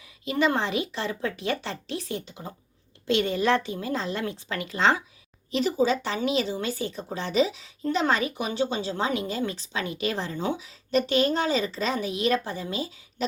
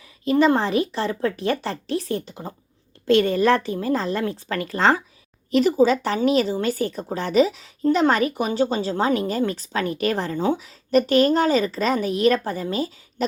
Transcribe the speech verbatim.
இந்த மாதிரி கருப்பட்டியை தட்டி சேர்த்துக்கணும். இப்போ இது எல்லாத்தையுமே நல்லா மிக்ஸ் பண்ணிக்கலாம். இது கூட தண்ணி எதுவுமே சேர்க்கக்கூடாது. இந்த மாதிரி கொஞ்சம் கொஞ்சமாக நீங்கள் மிக்ஸ் பண்ணிகிட்டே வரணும். இந்த தேங்காயில் இருக்கிற அந்த ஈரப்பதமே இந்த